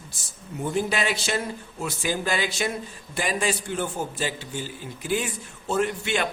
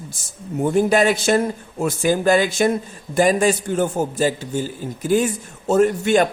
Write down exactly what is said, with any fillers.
moving direction or same direction, then the speed of object will increase. Or if we